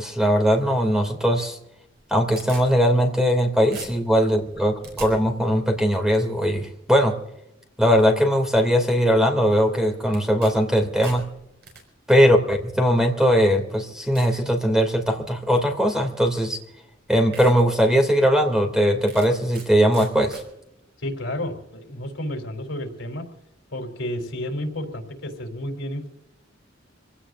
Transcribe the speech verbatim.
Pues, la verdad, no, nosotros, aunque estemos legalmente en el país, igual de- co- corremos con un pequeño riesgo. Y bueno, la verdad que me gustaría seguir hablando, veo que conoces bastante del tema, pero en este momento, eh, pues sí necesito atender ciertas otras, otras cosas. Entonces, em, pero me gustaría seguir hablando. ¿Te, te parece si te llamo después? Sí, claro, seguimos conversando sobre el tema porque sí es muy importante que estés muy bien informado